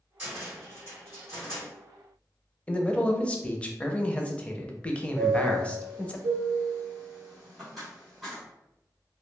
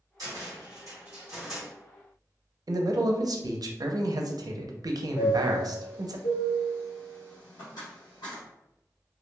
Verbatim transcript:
In the middle of his speech, Irving hesitated, became embarrassed, and said,